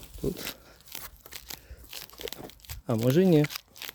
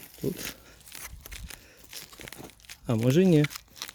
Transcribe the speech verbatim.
Тут. А може ні.